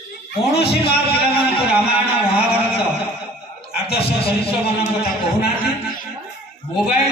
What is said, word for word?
कौनसी माँ पिला रामायण महाभारत आदर्श चरित्र मान कथा कहूना मोबाइल